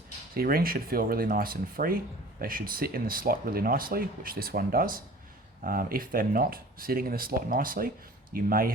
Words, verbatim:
So your rings should feel really nice and free. They should sit in the slot really nicely, which this one does. Um, if they're not sitting in the slot nicely, you may